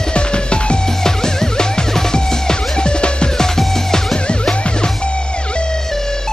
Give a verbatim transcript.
(no speech)